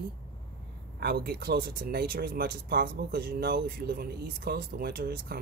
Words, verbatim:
I would get closer to nature as much as possible because you know if you live on the East Coast, the winter is coming.